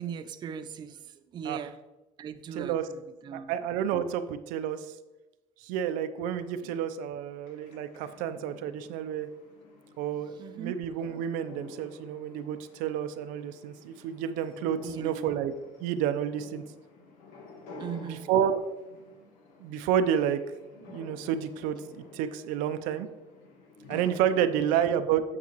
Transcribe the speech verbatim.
Any experiences? Yeah, Ah, I do Talos. agree with that I, one. I I don't know what's up with Talos. Here, like when we give Talos uh, like, like kaftans or traditional way, or maybe even women themselves, you know, when they go to Talos and all these things, if we give them clothes, you know, for like Eid and all these things, before before they like, you know, sew the clothes, it takes a long time. And then the fact that they lie about